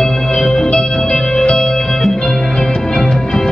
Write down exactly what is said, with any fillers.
(no speech)